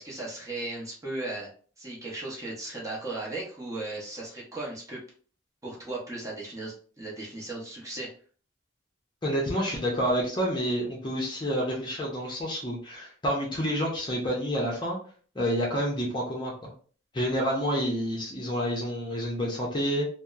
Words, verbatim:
que ça serait un petit peu, euh, tu sais, quelque chose que tu serais d'accord avec ou euh, ça serait quoi un petit peu pour toi plus la définition, la définition du succès? Honnêtement, je suis d'accord avec toi, mais on peut aussi euh, réfléchir dans le sens où parmi tous les gens qui sont épanouis à la fin, euh, il y a quand même des points communs, quoi. Généralement, ils, ils ont, ils ont, ils ont une bonne santé,